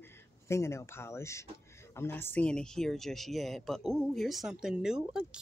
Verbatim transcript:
fingernail polish. I'm not seeing it here just yet, but ooh, here's something new again.